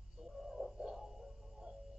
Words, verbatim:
(no speech)